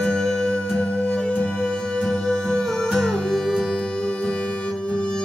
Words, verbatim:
(no speech)